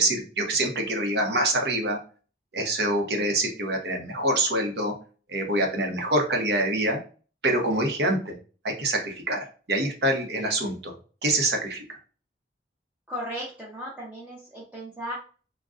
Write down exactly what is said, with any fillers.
decir, yo siempre quiero llegar más arriba, eso quiere decir que voy a tener mejor sueldo, eh, voy a tener mejor calidad de vida, pero como dije antes, hay que sacrificar. Y ahí está el, el asunto. ¿Qué se sacrifica? Correcto, ¿no? También es, eh, pensar